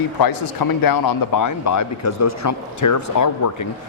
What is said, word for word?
Prices coming down on the buy and buy because those Trump tariffs are working.